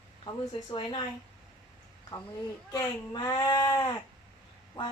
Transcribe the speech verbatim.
ขอมือสวยๆหน่อยขอมือเก่งมาก